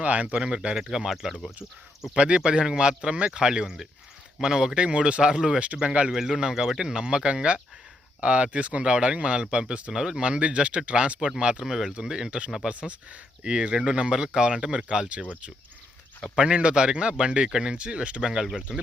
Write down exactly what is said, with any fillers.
ఆయనతోనే మీరు డైరెక్ట్గా మాట్లాడుకోవచ్చు. పది పదిహేనుకి మాత్రమే ఖాళీ ఉంది. మనం ఒకటి మూడు సార్లు వెస్ట్ బెంగాల్ వెళ్ళున్నాం కాబట్టి నమ్మకంగా తీసుకుని రావడానికి మనల్ని పంపిస్తున్నారు. మనది జస్ట్ ట్రాన్స్పోర్ట్ మాత్రమే వెళ్తుంది. ఇంట్రెస్ట్ ఉన్న పర్సన్స్ ఈ రెండు నెంబర్లకు కావాలంటే మీరు కాల్ చేయవచ్చు. పన్నెండో తారీఖున బండి ఇక్కడి నుంచి వెస్ట్ బెంగాల్కి వెళ్తుంది.